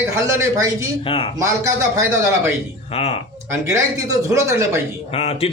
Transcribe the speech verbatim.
हल्लं नाही पाहिजे, मालकाचा फायदा झाला पाहिजे आणि गिराईक तिथं झुलत राहिलं पाहिजे.